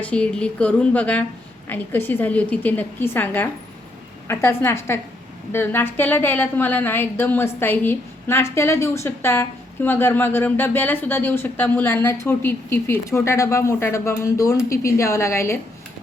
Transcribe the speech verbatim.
अशी इडली करून बघा आणि कशी झाली होती ते नक्की सांगा. आताच नाश्ता नाश्त्याला द्यायला तुम्हाला ना एकदम मस्त आहे ही. नाश्त्याला देऊ शकता किंवा गरमागरम डब्याला सुद्धा देऊ शकता मुलांना. छोटी टिफिन, छोटा डबा मोठा डबा म्हणून दोन टिफिन द्यावं लागायले.